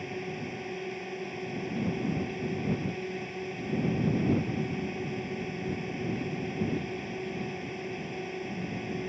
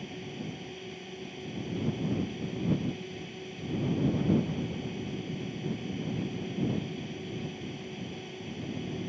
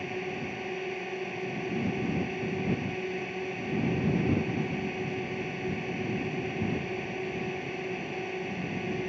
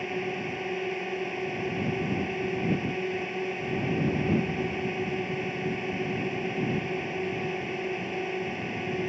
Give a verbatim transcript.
(no speech)